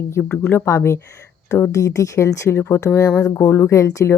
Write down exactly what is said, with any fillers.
গিফটগুলো পাবে। তো দিদি খেলছিল, প্রথমে আমার গোলু খেলছিল।